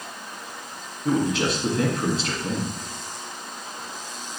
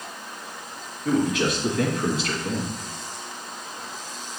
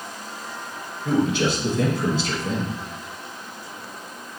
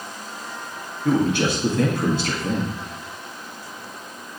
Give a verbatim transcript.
It will be just the thing for Mister Flynn.